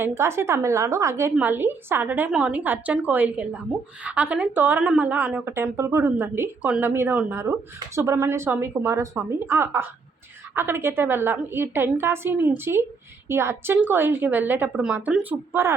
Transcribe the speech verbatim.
Tenkasi Tamil Nadu. Again మళ్ళీ Saturday morning హర్చన్ కోయిల్కి వెళ్ళాము. అక్కడనే తోరణమల అనే ఒక టెంపుల్ కూడా ఉందండి, కొండ మీద ఉన్నారు సుబ్రహ్మణ్య స్వామి కుమారస్వామి. అక్కడికైతే వెళ్ళాం. ఈ తెన్కాసి నుంచి ఈ హర్చన్ కోయిల్కి వెళ్ళేటప్పుడు మాత్రం సూపర్